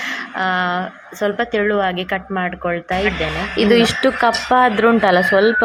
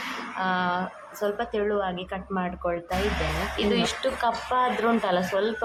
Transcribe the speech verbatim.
ಸ್ವಲ್ಪ ತೆಳುವಾಗಿ ಕಟ್ ಮಾಡ್ಕೊಳ್ತಾ ಇದ್ದೇನೆ. ಇದು ಇಷ್ಟು ಕಪ್ಪ ಆದ್ರೂ ಉಂಟಲ್ಲ ಸ್ವಲ್ಪ